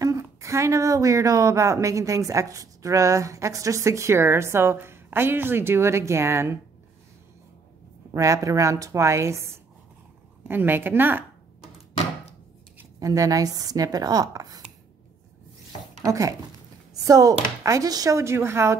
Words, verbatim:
I'm kind of a weirdo about making things extra, extra secure. So I usually do it again, wrap it around twice, and make a knot. And then I snip it off. Okay, so I just showed you how